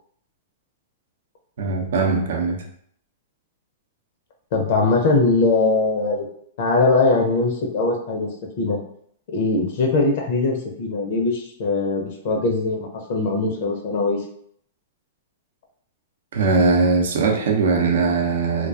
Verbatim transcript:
آه، فاهمك عامة. طب عامة آه، تعالى بقى يعني نمسك أول حاجة السفينة. إيه أنت شايفها ليه تحديدا سفينة؟ ليه مش آه، مش معجزة زي ما حصل مع موسى مثلا أو عيسى؟ آه، سؤال حلو يعني. أنا